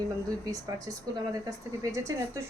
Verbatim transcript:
Minimum দুই piece purchase করলে আমাদের কাছ থেকে পেয়ে যাচ্ছেন। এত